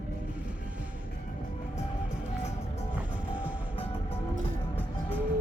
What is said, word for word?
(no speech)